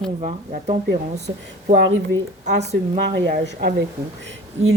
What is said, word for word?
convainc, la tempérance, pour arriver à ce mariage avec vous. Il